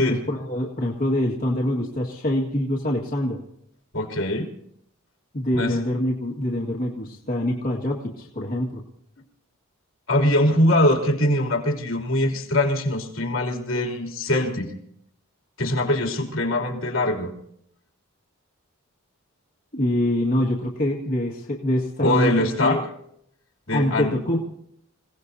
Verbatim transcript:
Por, Sí, por ejemplo, del Thunder me gusta Shai Gilgeous-Alexander. ok. De Pues, Denver me, gu- de Denver me gusta Nikola Jokic, por ejemplo. había un jugador que tenía un apellido muy extraño, si no estoy mal, es del Celtic, que es un apellido supremamente largo. Y no, yo creo que debe, ser- debe estar O del hablando de Stark, de, An- Antetokounmpo.